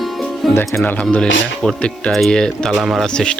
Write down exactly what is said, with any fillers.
দেখেন আলহামদুলিল্লাহ প্রত্যেকটা ইয়ে তালা মারার চেষ্টা